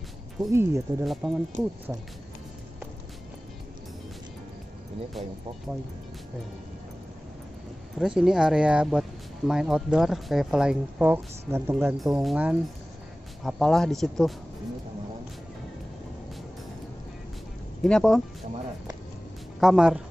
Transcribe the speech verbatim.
Oh iya, tuh ada lapangan futsal. Ini Flying Fox. Okay. Terus ini area buat main outdoor kayak Flying Fox, gantung-gantungan, apalah di situ. Ini kamaran. Ini apa Om? Kamaran. Kamar.